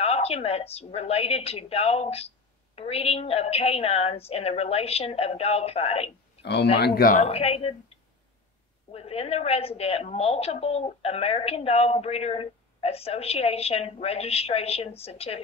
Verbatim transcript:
documents related to dogs, breeding of canines, and the relation of dog fighting. Oh my God. Located within the resident multiple American Dog Breeder Association registration certificates.